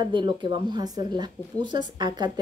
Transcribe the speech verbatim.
de lo que vamos a hacer las pupusas. Acá